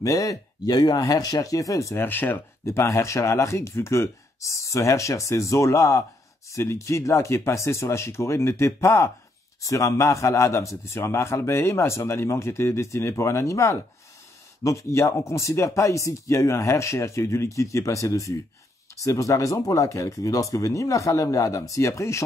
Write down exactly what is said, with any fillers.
mais il y a eu un Hersher qui est fait. Ce Hersher n'est pas un Hersher halachique, vu que ce Hersher, ces eaux-là, ce liquide-là qui est passé sur la chicorée n'était pas sur un Machal Adam, c'était sur un Machal Behema, sur un aliment qui était destiné pour un animal. Donc, il y a, on ne considère pas ici qu'il y a eu un Hersher, qu'il y a eu du liquide qui est passé dessus. C'est pour la raison pour laquelle, que lorsque venim la Chalem le Adam, si après il change